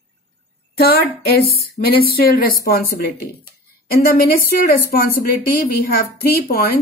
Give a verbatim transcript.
Third is ministerial responsibility. In the ministerial responsibility, we have three points.